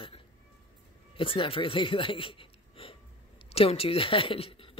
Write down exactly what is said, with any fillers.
It's not really like, don't do that.